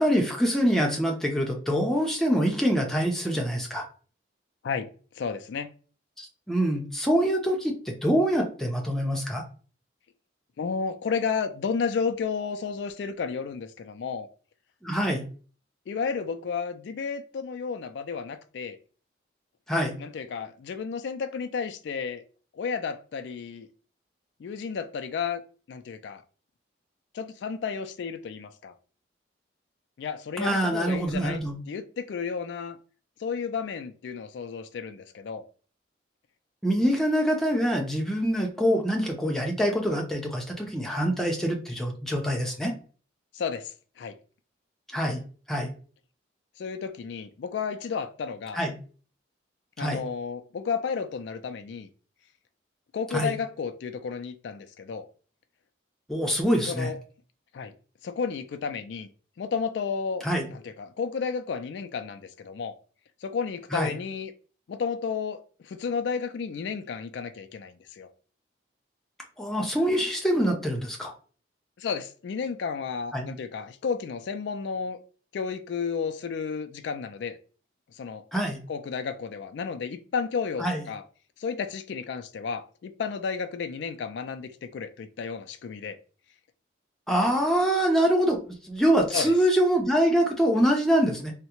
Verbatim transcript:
ぱり複数人集まってくると、どうしても意見が対立するじゃないですか。はい、そうですね。うん、そういう時ってどうやってまとめますか？もうこれがどんな状況を想像しているかによるんですけども、はい。いわゆる僕はディベートのような場ではなくて、はい。なんていうか、自分の選択に対して、親だったり、友人だったりが、なんていうか、ちょっと反対をしていると言いますか。いや、それやめああ、た方なるほどがいいんじゃないってなるほど。言ってくるような、そういう場面っていうのを想像してるんですけど、身近な方が自分がこう、何かこうやりたいことがあったりとかした時に反対してるっていうじょ状態ですね。そうです。はい。はい、はい、そういう時に、僕は一度あったのが、はい、あはい、の、僕はパイロットになるために、航空大はい。学校っていうところに行ったんですけど、おお、すごいですそのね。はい、そこに行くために、もともと、はい、なんていうか、航空大学はにねんかんなんですけども、そこに行くためはい。に、もともと普通の大学ににねんかん行かなきゃいけないんですよ。ああ、そういうシステムになってるんですか。そうです。にねんかんは、はい、なんていうか、飛行機の専門の教育をする時間なので、その、はい、航空大学校では。なので、一般教養はい。とか、そういった知識に関しては、一般の大学でにねんかん学んできてくれといったような仕組みで。ああ、なるほど。要はそうです。通常の大学と同じなんですね。